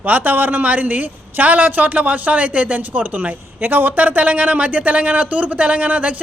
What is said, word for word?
వాతావరణం మారింది. చాలా చోట్ల వర్షాలు అయితే దంచి కొడుతున్నాయి. ఇక ఉత్తర తెలంగాణ, మధ్య తెలంగాణ, తూర్పు తెలంగాణ, దక్షిణ